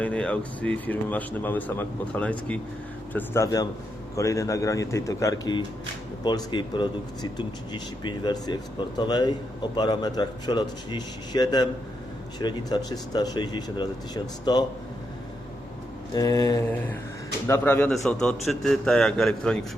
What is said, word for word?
W kolejnej aukcji firmy Maszyny Mały Samak Podhalański przedstawiam kolejne nagranie tej tokarki polskiej produkcji T U M trzydzieści pięć wersji eksportowej o parametrach przelot trzydzieści siedem, średnica trzysta sześćdziesiąt razy tysiąc sto. Eee, naprawione są te odczyty, tak jak elektronik